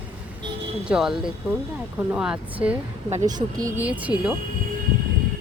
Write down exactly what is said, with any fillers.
জল দেখুন এখনো আছে, মানে শুকিয়ে গিয়েছিল।